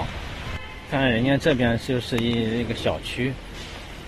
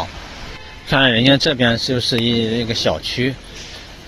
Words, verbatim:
看人家这边就是一一个小区，